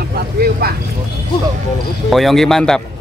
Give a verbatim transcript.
Poyonggi mantap.